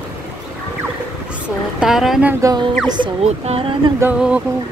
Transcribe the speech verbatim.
So tara na go, so tara na go.